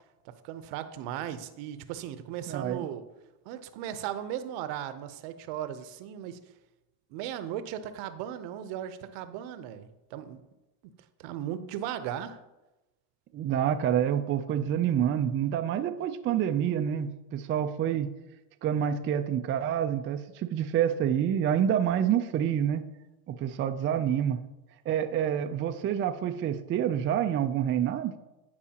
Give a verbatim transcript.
tá ficando fraco demais. E, tipo assim, tá começando... Ai. Antes começava o mesmo horário, umas sete horas, assim, mas meia-noite já tá acabando, onze horas já tá acabando, velho. Tá, tá muito devagar. Não, cara, é, o povo foi desanimando, ainda mais depois de pandemia, né? O pessoal foi ficando mais quieto em casa, então esse tipo de festa aí, ainda mais no frio, né? O pessoal desanima. É, é, você já foi festeiro já em algum reinado?